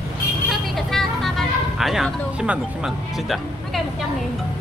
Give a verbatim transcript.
아니야, 십만 동, 십만 동, 진짜. 한 개에 một trăm nghìn.